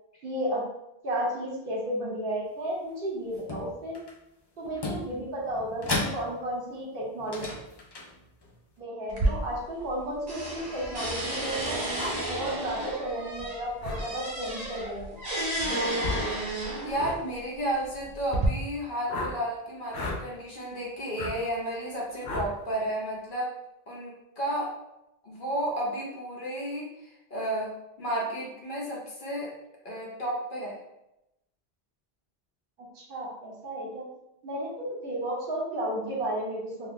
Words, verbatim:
कि अब क्या चीज़ कैसे बढ़िया है। खैर मुझे ये बताओ फिर, तुम्हें तो ये भी पता होगा कि कौन कौन सी टेक्नोलॉजी में है, तो आजकल कौन कौन सी ऐसी टेक्नोलॉजी है जो बहुत ज़्यादा चलन में है या बहुत ज़्यादा ट्रेंड कर रही है। यार मेरे ख्याल से तो अभी हाल फिलहाल की मार्केट कंडीशन देख के ए आई एम एल ही सबसे टॉप पर है। मतलब उनका वो अभी पूरे मार्केट में सबसे टॉप पे है। अच्छा, ऐसा है क्या? मैंने तो डेवऑप्स और क्लाउड के बारे में भी सुना